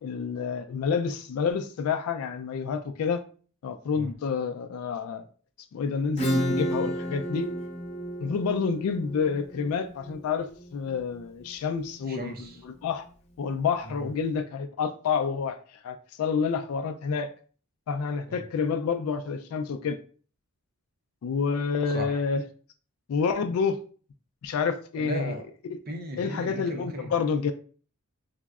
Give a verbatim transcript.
الملابس ملابس سباحة يعني المايوهات وكده المفروض إمم. آآ اسمه إيه ده، ننزل نجيبها والحاجات دي. المفروض برضه نجيب كريمات عشان أنت عارف الشمس وال الشمس. والبحر والبحر إمم. وجلدك هيتقطّع وهيحصل لنا حوارات هناك، فإحنا هنحتاج إمم. كريمات برضه عشان الشمس وكده. و صح. وبرضه مش عارف إيه، لأ، إيه في إيه في الحاجات اللي في ممكن ممكن برضه نجيبها؟